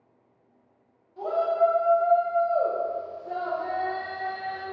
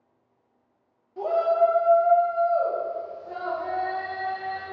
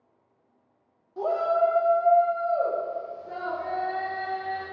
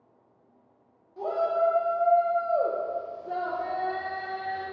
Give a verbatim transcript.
Woo! So good!